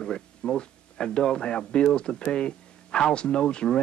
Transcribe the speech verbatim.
Most adults have bills to pay, house notes, rent.